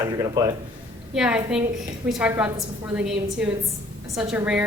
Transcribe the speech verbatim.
you're going to play? Yeah, I think we talked about this before the game too. It's such a rare